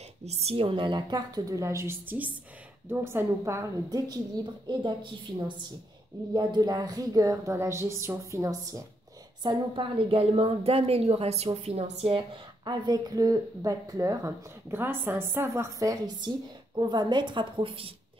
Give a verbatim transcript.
Ici, on a la carte de la justice, donc ça nous parle d'équilibre et d'acquis financier. Il y a de la rigueur dans la gestion financière. Ça nous parle également d'amélioration financière avec le battleur, grâce à un savoir-faire ici qu'on va mettre à profit.